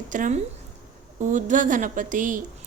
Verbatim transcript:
చిత్రం ఊర్ధ్వ గణపతి.